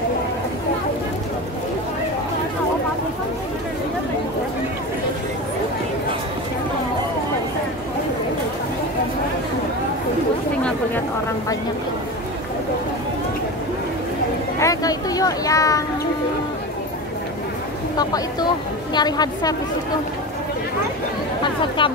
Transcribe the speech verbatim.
Pusing aku lihat orang banyak. Eh ke itu yuk, yang toko itu nyari headset di situ. Headset kabel.